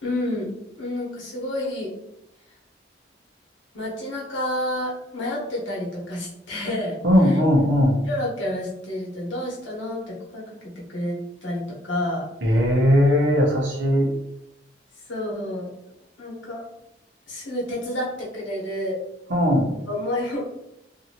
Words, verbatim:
うん、うん、なんかすごい街中迷ってたりとかして、うんうんうキョロキョロしてると「どうしたの？」って声かけてくれたりとか、ん。ええー、優しい。そう、なんかすぐ手伝ってくれるうん。思いも